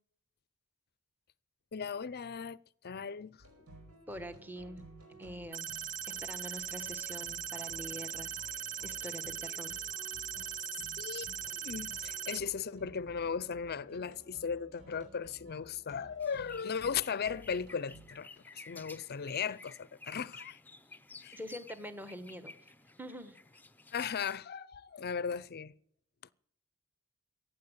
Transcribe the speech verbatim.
Hola, hola, ¿qué tal? Por aquí, eh, esperando nuestra sesión para leer historias de terror. Mm, Es chistoso porque a mí no me gustan la- las historias de terror, pero sí me gusta. No me gusta ver películas de terror, pero sí me gusta leer cosas de terror. Se siente menos el miedo. Ajá, la verdad sí.